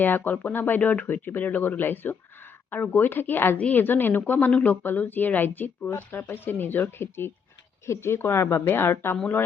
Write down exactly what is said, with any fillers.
এয়া কল্পনা বাইদেউ আৰু ধৈত্ৰী বাইদেউৰ লগত ওলাইছোঁ আৰু গৈ থাকি আজি এজন এনেকুৱা মানুহ লগ পালোঁ যিয়ে ৰাজ্যিক পুৰস্কাৰ পাইছে নিজৰ খেতি খেতি কৰাৰ বাবে আৰু তামোলৰ